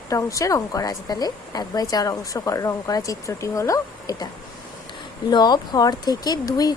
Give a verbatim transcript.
একটা অংশে রং করা আছে, তাহলে এক বাই চার অংশ রং করা চিত্রটি হলো এটা। লব হর থেকে দুই